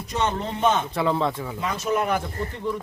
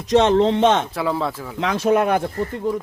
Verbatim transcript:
লম্বা লম্বা আছে, ভালো মাংস লাগা আছে প্রতি গরু।